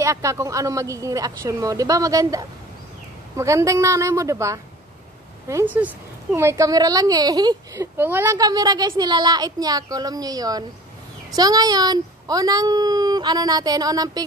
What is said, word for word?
Aka kung ano magiging reaction mo. Diba maganda? Magandang nanay mo, diba? Ay, sus. May camera lang eh. Kung walang camera guys, nilalait niya ako. Alam nyo yun. So ngayon, unang, ano natin, unang